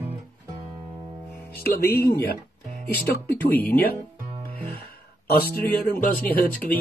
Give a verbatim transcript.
Slovenia is stuck between you. Austria and Bosnia-Herzegovina